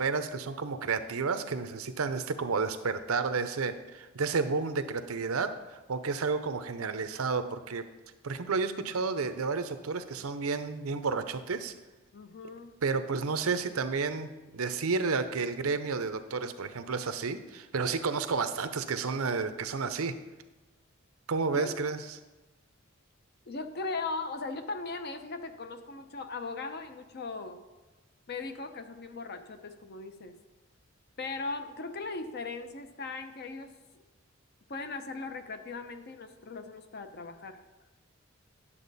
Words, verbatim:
carreras que son como creativas, que necesitan este como despertar de ese, de ese boom de creatividad, o que es algo como generalizado, porque, por ejemplo, yo he escuchado de, de varios doctores que son bien, bien borrachotes, Ujú. pero pues no sé si también decir a que el gremio de doctores, por ejemplo, es así, pero sí conozco bastantes que son, eh, que son así. ¿Cómo ves, crees? Yo creo, o sea, yo también, eh, fíjate, conozco mucho abogado y mucho médico que son bien borrachotes, como dices. Pero creo que la diferencia está en que ellos pueden hacerlo recreativamente y nosotros lo hacemos para trabajar.